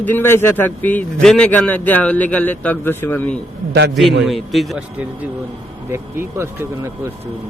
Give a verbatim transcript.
দিন বাইসা থাকবি জেনে গানে দেওয়া হলে গেলে তক দোষে আমি ডাক দিই তুই কষ্টের জীবন দেখ কি কষ্ট কেন করছি।